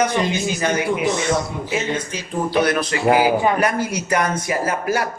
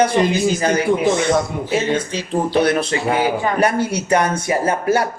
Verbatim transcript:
el instituto de las mujeres, el instituto de no sé claro, qué, claro. la militancia, la plata.